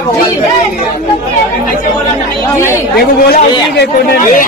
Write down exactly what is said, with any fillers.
देखो बोला